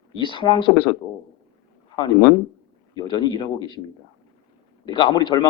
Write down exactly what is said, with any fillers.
이 상황 속에서도 하나님은 여전히 일하고 계십니다. 내가 아무리 절망